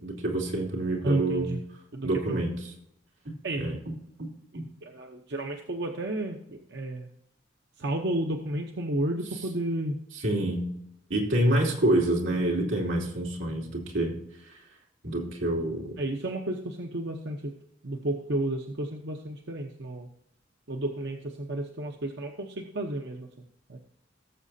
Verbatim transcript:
do que você imprimir pelo documentos. É, é. Geralmente o povo até é, salva o documento como Word para poder... Sim, e tem mais coisas, né? Ele tem mais funções do que, do que o... É, isso é uma coisa que eu sinto bastante, do pouco que eu uso, assim, que eu sinto bastante diferença. No, no documento, assim, parece que tem umas coisas que eu não consigo fazer mesmo, assim. Né?